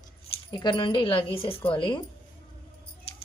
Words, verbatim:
ఇక్కడ నుండి ఇలా గీసేసుకోవాలి.